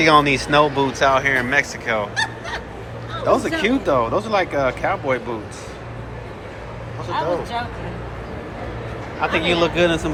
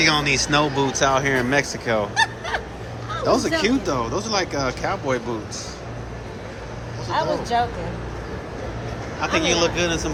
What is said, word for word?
On these snow boots out here in Mexico. Those are cute though. Those are like uh, cowboy boots. Those are I dope. was joking. I think I mean, you look good in some